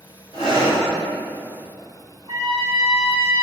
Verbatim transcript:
(no speech)